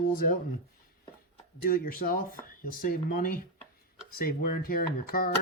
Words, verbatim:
tools out and do it yourself. You'll save money, save wear and tear in your car.